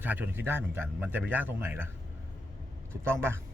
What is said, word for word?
ประชาชนคิดได้เหมือนกันมันจะไปยากตรงไหนล่ะถูกต้องปะ